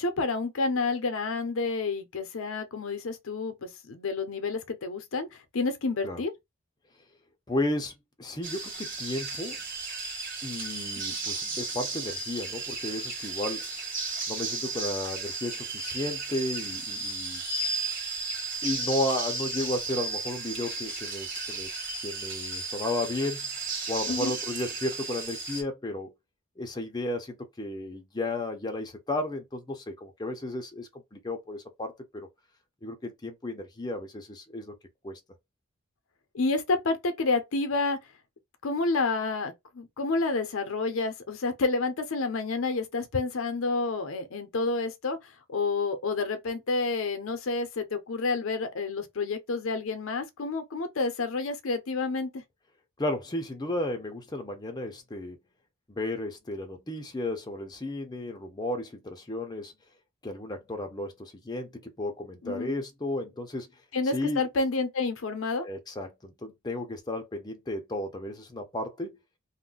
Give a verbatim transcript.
Yo para un canal grande y que sea, como dices tú, pues, de los niveles que te gustan, ¿tienes que Claro. invertir? Pues sí, yo creo que tiempo y, pues, es parte de energía, ¿no? Porque hay veces que igual no me siento con la energía suficiente y y y y no a no llego a hacer a lo mejor un video que que me que me que me sonaba bien, o a lo mejor al Ujú. otro día despierto con la energía, pero esa idea siento que ya ya la hice tarde, entonces, no sé, como que a veces es es complicado por esa parte, pero yo creo que tiempo y energía a veces es es lo que cuesta. Y esta parte creativa, ¿cómo la c cómo la desarrollas? O sea, ¿te levantas en la mañana y estás pensando e en todo esto? O o de repente, no sé, ¿se te ocurre al ver, eh, los proyectos de alguien más? ¿Cómo cómo te desarrollas creativamente? Claro, sí, sin duda, eh, me gusta en la mañana, este, ver, este, las noticias sobre el cine, rumores, filtraciones, que algún actor habló esto siguiente, que puedo comentar Ujú. esto. Entonces, ¿Tienes que estar sí pendiente e informado? exacto, ento tengo que estar al pendiente de todo, también esa es una parte.